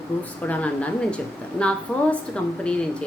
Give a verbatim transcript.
Proofs కూడా అని అనడానికి నేను చెప్తాను. నా ఫస్ట్ కంపెనీ నేను